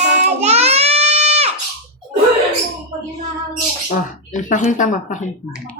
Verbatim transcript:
Oh, pakita mo, pakita mo.